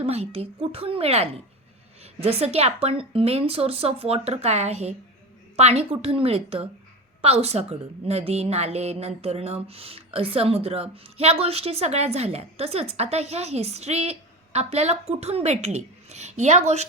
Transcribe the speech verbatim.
माहिती कुठून मिळाली? जसं की आपण मेन सोर्स ऑफ वॉटर काय आहे? पाणी कुठून मिळतं? पावसाकडून. नदी, नाले, नंतरनं समुद्र, ह्या गोष्टी सगळ्या झाल्या. तसंच आता ह्या हिस्ट्री आपल्याला कुठून भेटली या गोष्टी